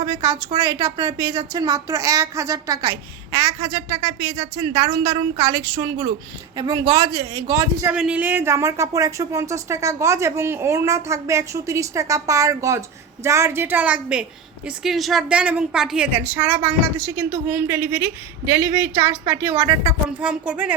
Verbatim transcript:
ভাবে কাজ করা, এটা আপনারা পেয়ে যাচ্ছেন মাত্র এক হাজার টাকায়। এক হাজার টাকায় পেয়ে যাচ্ছেন দারুণ দারুণ কালেকশনগুলো। এবং গজ গজ হিসাবে নিলে জামার কাপড় একশো পঞ্চাশ টাকা গজ এবং ওড়না থাকবে একশো তিরিশ টাকা পার গজ। যার যেটা লাগবে স্ক্রিনশট দেন এবং পাঠিয়ে দেন। সারা বাংলাদেশে কিন্তু হোম ডেলিভারি ডেলিভারি চার্জ পাঠিয়ে অর্ডারটা কনফার্ম করবেন।